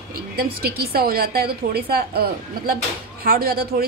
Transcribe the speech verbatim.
एकदम स्टिकी सा हो जाता है तो थोड़ी सा आ, मतलब हार्ड हो जाता है, थोड़ी